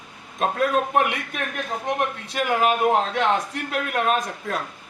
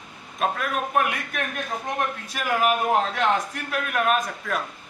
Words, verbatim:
कपड़े के ऊपर लिख के इनके कपड़ों पे पीछे लगा दो, आगे आस्तीन पे भी लगा सकते हैं हम।